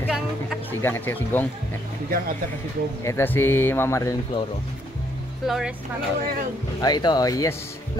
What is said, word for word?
Sigang. Sigang at Sigong. Sigang at Sigong. Ito si Mama Ren Floro. Flores Family. Ah, ito, oh, yes.